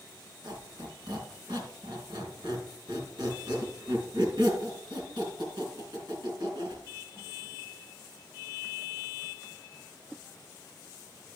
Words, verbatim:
(no speech)